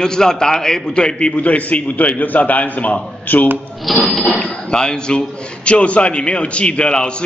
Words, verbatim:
就知道答案 A 不对 ，B 不对 ，C 不对，你就知道答案是什么？猪。答案是猪。就算你没有记得老师。